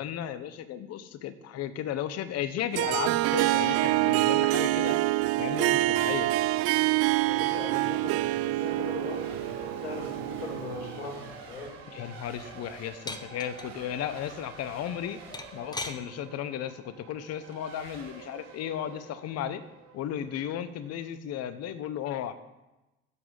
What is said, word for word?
استنى يا باشا، كانت بص كانت حاجه كده لو شايف شايف الالعاب كده يعني حاجه كده يعني مش طبيعيه. يا نهار اسود يا اسطى، كنت لا لسه كان عمري ما بخصم من الشطرنج ده، لسه كنت كل شويه لسه بقعد اعمل مش عارف ايه واقعد لسه اخم عليه واقول له دو يو ونت بلاي ذيس بلاي، بقول له اه